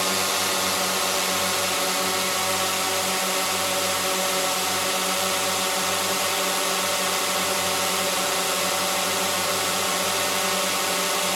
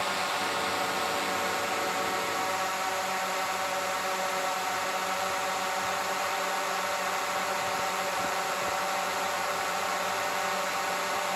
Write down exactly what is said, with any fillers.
(no speech)